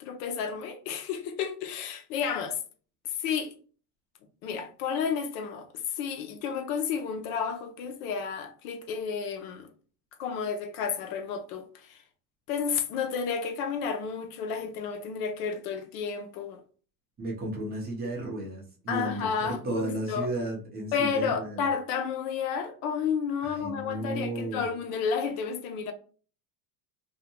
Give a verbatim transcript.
tropezarme. Digamos, si, mira, ponlo en este modo. Si yo me consigo un trabajo que sea fli- em, como desde casa, remoto, pues no tendría que caminar mucho, la gente no me tendría que ver todo el tiempo. Me compro una silla de ruedas y ando por Ajá, toda la justo. ciudad en silla de Pero ruedas. tartamudear, ay no, no Ay, me aguantaría que todo el no. mundo, la gente me esté mirando.